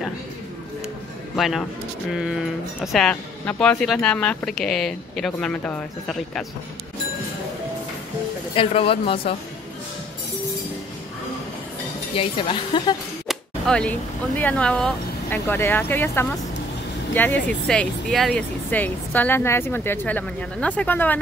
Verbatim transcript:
Bueno, mmm, o sea, no puedo decirles nada más porque quiero comerme todo eso, está ricazo. El robot mozo. Y ahí se va. Oli, un día nuevo en Corea. ¿Qué día estamos? Ya dieciséis, día dieciséis. Son las nueve cincuenta y ocho de la mañana. No sé cuándo van a